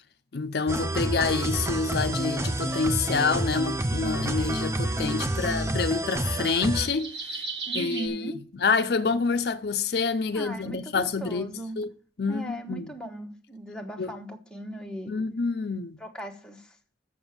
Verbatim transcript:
Então eu vou pegar isso e usar de de potencial, né, uma uma energia potente pra pra eu ir pra frente. Uhum. E ai, foi bom conversar com você, amiga, Ah, é muito desabafar sobre isso. gostoso. É, muito Uhum. bom desabafar um pouquinho e Uhum. trocar essas